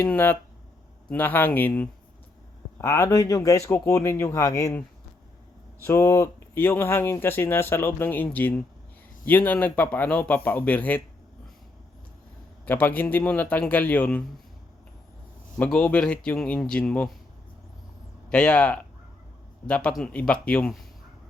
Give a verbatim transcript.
na, na hangin, aanohin yung guys, kukunin yung hangin. So, yung hangin kasi nasa loob ng engine, yun ang nagpapaano, papa-overheat. Kapag hindi mo natanggal yun, mag-overheat yung engine mo. Kaya, dapat i-vacuum.